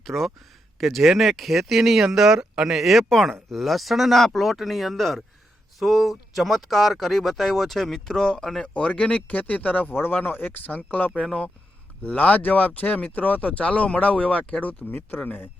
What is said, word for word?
મિત્રો કે જેને ખેતીની અંદર અને એ પણ લસણના પ્લોટની અંદર શું ચમત્કાર કરી બતાવ્યો છે મિત્રો, અને ઓર્ગેનિક ખેતી તરફ વળવાનો એક સંકલ્પ એનો લાજવાબ છે મિત્રો. તો ચાલો મળાવું એવા ખેડૂત મિત્રને.